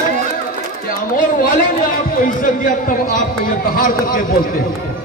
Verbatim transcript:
कि अमोर वाले ने आपको इज्जत दिया, तब आप इंतहार करके बोलते हैं।